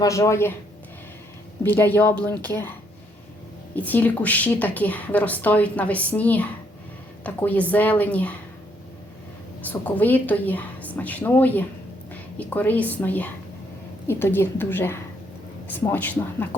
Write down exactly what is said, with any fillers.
Вважає біля яблуньки. І цілі кущі такі виростають навесні, такої зелені, соковитої, смачної і корисної. І тоді дуже смачно.